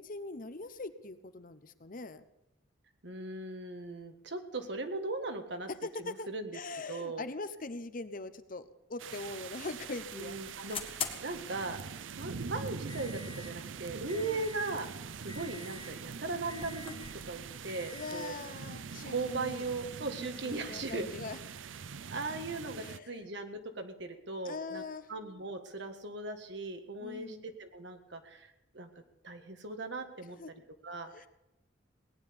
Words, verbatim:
線になりやすいっていうことなんですかね？うーん、ちょっとそれもどうなのかなって気もするんですけありど。ますか？にじけんではちょっと、おって思うようなクイズが。うーん、あの、なんか、パンパン自体がとかじゃなくて、運営がすごいなんかやたらランダムドップとか言っうて、こわ、う、購集金に買をそう、集金に走る走る。感じが。ああいうのがきついジャンルとか見てるあと、なんかファンあ。も辛そうだし、応援しうん。ててもなんかなんか大変そうだなって思ったりとか